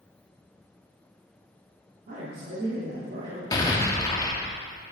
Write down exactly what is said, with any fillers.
I am studying in that